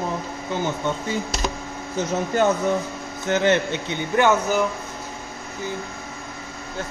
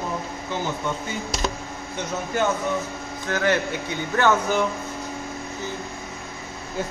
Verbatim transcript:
Cam asta ar fi. Se jantează, se reechilibrează și